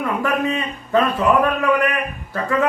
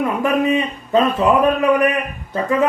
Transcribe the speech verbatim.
అందరినీ తన సోదరుల వలె చక్కగా